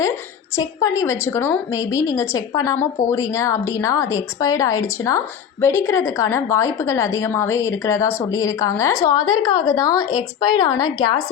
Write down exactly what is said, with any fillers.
Check பண்ணி வச்சுக்கணும். Maybe நீங்கள் செக் பண்ணாமல் போகிறீங்க அப்படின்னா அது எக்ஸ்பயர்ட் ஆகிடுச்சுன்னா வெடிக்கிறதுக்கான வாய்ப்புகள் அதிகமாகவே இருக்கிறதா சொல்லியிருக்காங்க. ஸோ அதற்காக தான் எக்ஸ்பயர்டான கேஸ்